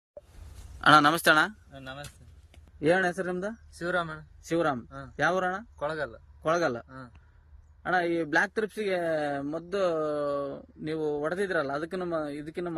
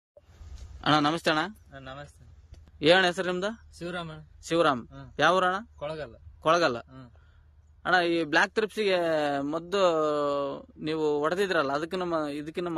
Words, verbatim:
ಅಣ್ಣ ನಮಸ್ತೆ ಅಣ್ಣ. ನಮಸ್ತೆ. ಏನ್ ಹೆಸರು ನಿಮ್ದು? ಶಿವರಾಮ್ ಅಣ್ಣ. ಶಿವರಾಮ್. ಯಾವ ಊರಣ್ಣ? ಕೊಳಗಲ್ಲ. ಕೊಳಗಲ್ಲ. ಅಣ್ಣ ಈ ಬ್ಲಾಕ್ ಥ್ರಿಪ್ಸಿಗೆ ಮದ್ದು ನೀವು ಹೊಡೆದಿದ್ರಲ್ಲ, ಅದಕ್ಕೆ ನಮ್ಮ ಇದಕ್ಕೆ ನಮ್ಮ